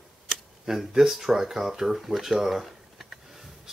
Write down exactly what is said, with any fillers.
And this tricopter, which uh,